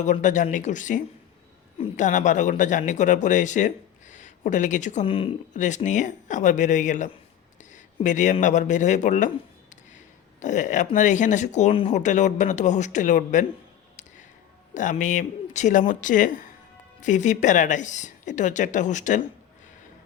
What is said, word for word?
ঘন্টা জার্নি করছি, টানা বারো ঘন্টা জার্নি করার পরে এসে হোটেলে কিছুক্ষণ রেস্ট নিয়ে আবার বের হয়ে গেলাম। বেরিয়ে আমি আবার বের হয়ে পড়লাম। আপনারা এখানে এসে কোন হোটেলে উঠবেন অথবা হোস্টেলে উঠবেন? আমি ছিলাম হচ্ছে ভিভি প্যারাডাইস, এটা হচ্ছে একটা হোস্টেল।